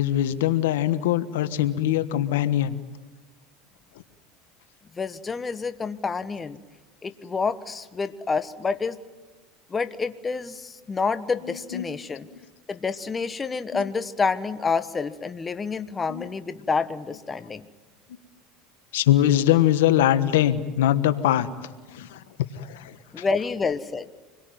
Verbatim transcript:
Is wisdom the end goal or simply a companion? Wisdom is a companion. It walks with us, but is but it is not the destination. The destination is understanding ourselves and living in harmony with that understanding. So, wisdom is a lantern, not the path. Very well said.